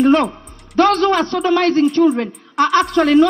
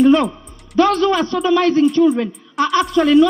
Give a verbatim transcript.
law. Those who are sodomizing children are actually not